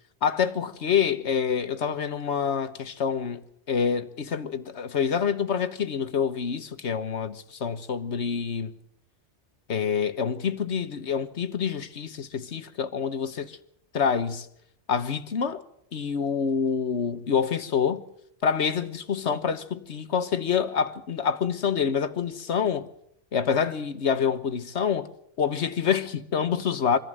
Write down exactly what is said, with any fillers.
Até porque é, eu estava vendo uma questão. É, isso é- foi exatamente no Projeto Quirino que eu ouvi isso, que é uma discussão sobre. É, é um tipo de, é um tipo de justiça específica onde você traz a vítima e o, e o ofensor para a mesa de discussão para discutir qual seria a, a punição dele. Mas a punição, é, apesar de, de haver uma punição, o objetivo é que ambos os lados